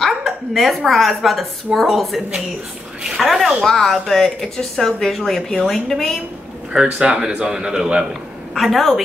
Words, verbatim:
I'm mesmerized by the swirls in these. I don't know why, but it's just so visually appealing to me. Her excitement is on another level. I know.